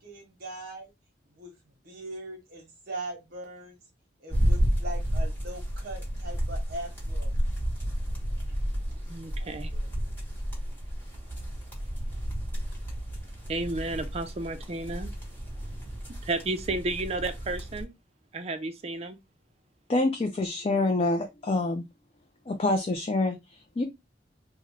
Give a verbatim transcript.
skinned guy with beard and sideburns and with like a low cut type of afro. Okay. Amen. Apostle Martina, have you seen, do you know that person? Or have you seen him? Thank you for sharing that, um, Apostle Sharon. You,